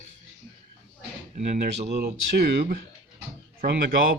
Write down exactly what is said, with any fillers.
And then there's a little tube from the gallbladder